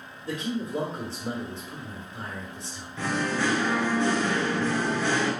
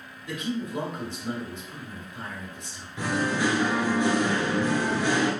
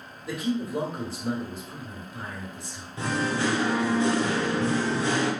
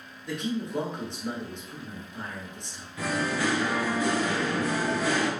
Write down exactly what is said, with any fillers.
The King of Longcoat's mother was pretty much tired at this time.